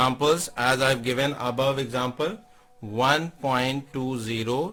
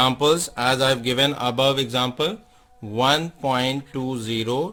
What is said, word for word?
Examples as I have given above example one point two zero